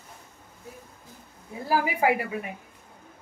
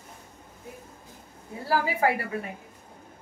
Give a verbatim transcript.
எல்லாமே five double nine